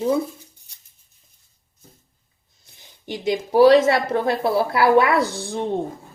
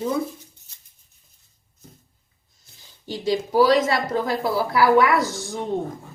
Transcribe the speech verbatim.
E depois a Pro vai colocar o azul.